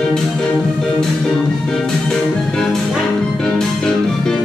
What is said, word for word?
(no speech)